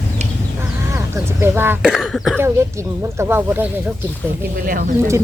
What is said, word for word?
อ่ากันสิไปว่า เจ้าอย่ากินมันก็เว้าบ่ได้เลยเรากินไปกินไปแล้ว